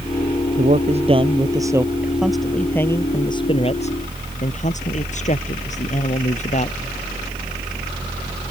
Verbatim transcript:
The work is done with the silk constantly hanging from the spinnerets and constantly extracted as the animal moves about.